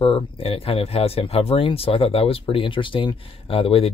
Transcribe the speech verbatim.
and it kind of has him hovering. So I thought that was pretty interesting, uh, the way they